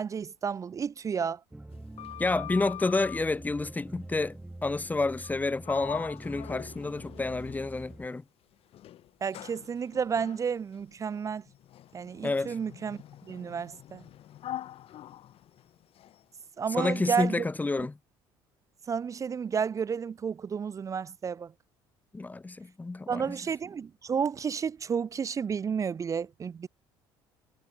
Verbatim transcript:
Bence İstanbul. İTÜ ya. Ya bir noktada evet Yıldız Teknik'te anısı vardır, severim falan ama İTÜ'nün karşısında da çok dayanabileceğini zannetmiyorum. Ya kesinlikle bence mükemmel. Yani İTÜ Evet. mükemmel bir üniversite. Sana Ama gel kesinlikle gö- katılıyorum. sana bir şey diyeyim mi? Gel görelim ki okuduğumuz üniversiteye bak. Maalesef kanka, Sana bir şey maalesef. diyeyim mi? Çoğu kişi çoğu kişi bilmiyor bile.